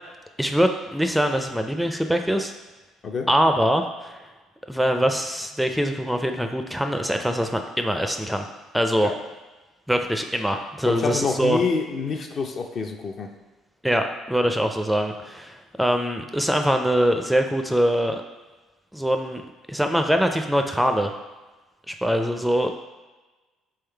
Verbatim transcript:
Ich würde nicht sagen, dass es mein Lieblingsgebäck ist, Okay. aber wa- was der Käsekuchen auf jeden Fall gut kann, ist etwas, was man immer essen kann. Also Ja. wirklich immer. Ich glaube, Das, ich das hatte ist noch so, nie nicht Lust auf Käsekuchen. ja, würde ich auch so sagen. Ähm, ist einfach eine sehr gute, so ein, ich sag mal, relativ neutrale Speise. So